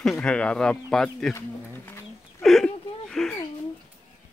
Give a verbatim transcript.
Agarra patio.